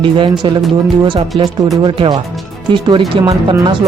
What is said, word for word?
Design सलग दोन दिवस आपल्या स्टोरीवर ठेवा. ती स्टोरी किमान पन्नास